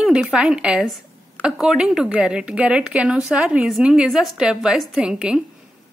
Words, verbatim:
define as according to Garrett, Garrett के अनुसार reasoning is a step wise thinking